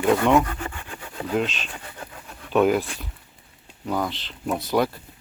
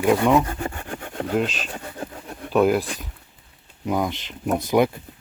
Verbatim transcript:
drewno, gdyż to jest nasz nocleg.